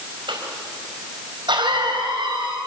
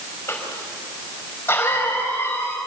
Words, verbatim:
(no speech)